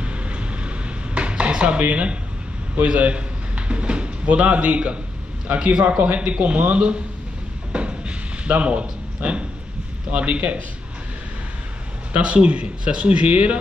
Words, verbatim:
Sem saber, né? Pois é. Vou dar uma dica. Aqui vai a corrente de comando da moto, né? Então a dica é essa. Tá sujo, gente. Isso é sujeira.